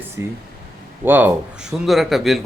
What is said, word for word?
wow, সুন্দর একটা bell